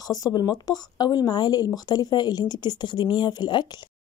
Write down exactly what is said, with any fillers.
خاصة بالمطبخ أو المعالق المختلفة اللي انت بتستخدميها في الأكل.